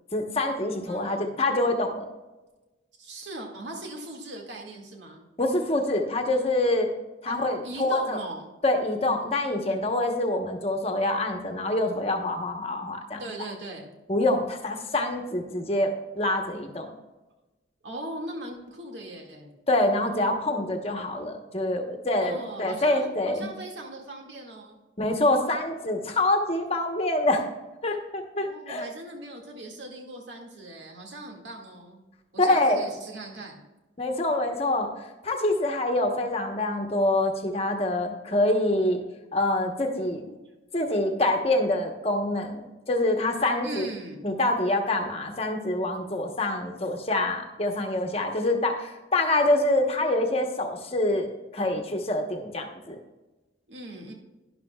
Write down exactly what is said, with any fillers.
只三指一起拖，它就它就会动了。是哦，它是一个复制的概念是吗？不是复制，它就是它会拖着，哦、对，移动。但以前都会是我们左手要按着，然后右手要滑滑滑滑这样。对对对，不用，它三指直接拉着移动。哦，那蛮酷的耶。对，然后只要碰着就好了，就是这、哦、对，所以对，好像非常的方便哦。没错，三指超级方便的。我还真的没有特别设定过三指哎，好像很棒哦。我下次可以试试看看。没错没错，它其实还有非常非常多其他的可以呃自己自己改变的功能，就是它三指、嗯、你到底要干嘛？三指往左上、左下、右上、右下，就是大大概就是它有一些手势可以去设定这样子。嗯嗯。